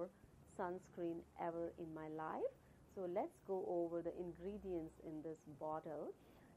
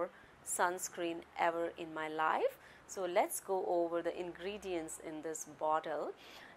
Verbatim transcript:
sunscreen ever in my life. So let's go over the ingredients in this bottle.